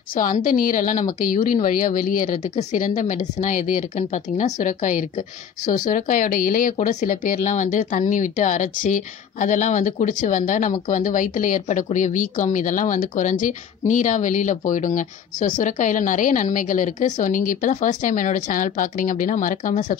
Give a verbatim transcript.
So அந்த நீரெல்லாம் நமக்கு urine வழியாக வெளியேறதுக்கு சிறந்த மெடிசனாக எது இருக்குதுன்னு பார்த்திங்கன்னா சுரக்காய் இருக்குது. ஸோ சுரக்காயோட இலையை கூட சில பேர்லாம் வந்து தண்ணி விட்டு அரைச்சி அதெல்லாம் வந்து குடிச்சு வந்தால் நமக்கு வந்து வயிற்றில் ஏற்படக்கூடிய வீக்கம் இதெல்லாம் வந்து குறைஞ்சி நீராக வெளியில் போயிடுங்க. ஸோ சுரக்காயில் நிறைய நன்மைகள் இருக்குது. ஸோ நீங்கள் இப்போ தான் ஃபர்ஸ்ட் டைம் என்னோட சேனல் பார்க்குறீங்க அப்படின்னா மறக்காமல் சப்ஸ்கிரைப்